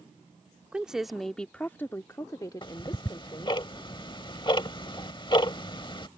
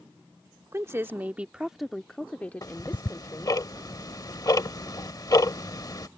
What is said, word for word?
Quinces may be profitably cultivated in this country.